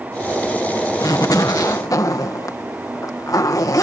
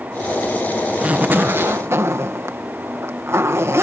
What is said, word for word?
(no speech)